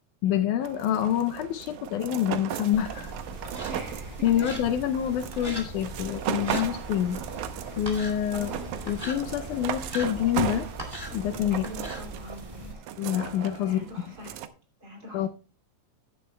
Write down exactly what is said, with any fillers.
بجد اه هو محدش شافه تقريبا ده محمد. يعني هو تقريبا هو بس هو اللي شافه لكن ده مش تاني. و... وفي مسلسل اللي هو سكويد جيم ده، ده كان جامد. لا ده فظيع. اه